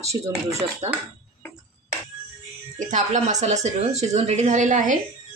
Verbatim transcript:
शिजवून घेऊ शकता। इथं आपला मसाला शिजवून शिजवून रेडी झालेला आहे।